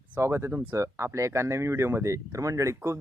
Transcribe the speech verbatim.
स्वागत आहे तुमचं आपल्या एका नवीन व्हिडिओमध्ये। तर मंडळी खूप